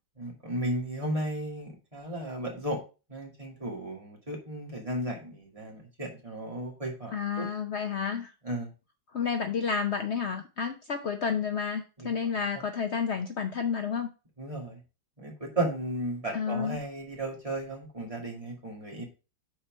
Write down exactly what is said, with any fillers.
Ừm, còn mình thì hôm nay khá là bận rộn, đang tranh thủ một chút thời gian rảnh để ra nói chuyện cho nó khuây khỏa một chút. À, vậy hả? Ờ, Hôm nay bạn đi làm bận đấy hả? À, sắp cuối tuần rồi mà, cho đúng nên rồi, là sắp có thời gian dành cho bản thân mà, đúng không? đúng rồi. Vậy cuối tuần bạn có Ờ. hay đi đâu chơi không? Cùng gia đình hay cùng người yêu?